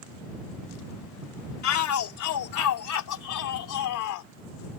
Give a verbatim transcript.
Ow! Ow! Ow! Ow! Ow! Ow!